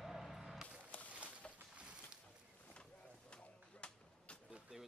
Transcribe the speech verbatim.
They were